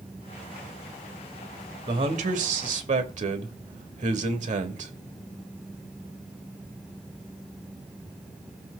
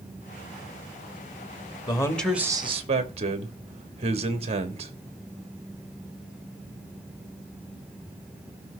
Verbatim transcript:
The hunters suspected his intent.